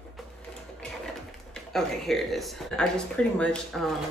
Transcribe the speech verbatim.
Okay, here it is. I just pretty much um